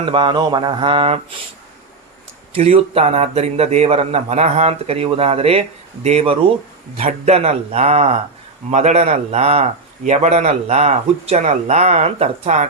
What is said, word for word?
ವಾನೋ ಮನಃ. ತಿಳಿಯುತ್ತಾನಾದ್ದರಿಂದ ದೇವರನ್ನು ಮನಃ ಅಂತ ಕರೆಯುವುದಾದರೆ ದೇವರು ದಡ್ಡನಲ್ಲ, ಮದಡನಲ್ಲ, ಎಬಡನಲ್ಲ, ಹುಚ್ಚನಲ್ಲ ಅಂತ ಅರ್ಥ